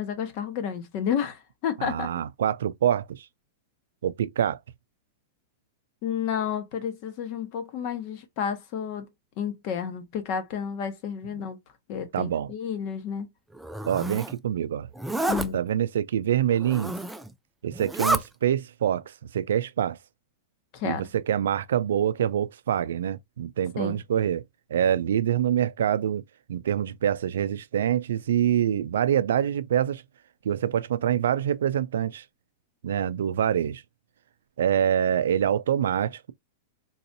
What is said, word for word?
Mas eu gosto de carro grande, entendeu? Ah, quatro portas? Ou picape? Não, eu preciso de um pouco mais de espaço interno. Picape não vai servir, não, porque Tá tem bom. filhos, né? Ó, vem aqui comigo, ó. Tá vendo esse aqui vermelhinho? Esse aqui é um Space Fox. Você quer espaço. E Quero. você quer marca boa, que é Volkswagen, né? Não tem pra Sim. onde correr. É líder no mercado em termos de peças resistentes e variedade de peças que você pode encontrar em vários representantes, né, do varejo. É, ele é automático,